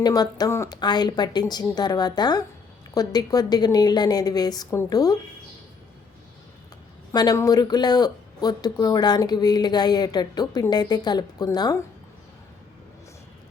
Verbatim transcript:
పిండి మొత్తం ఆయిల్ పట్టించిన తర్వాత కొద్ది కొద్దిగా నీళ్ళు అనేది వేసుకుంటూ మనం మురుకులు ఒత్తుకోవడానికి వీలుగా అయ్యేటట్టు పిండి అయితే కలుపుకుందాం.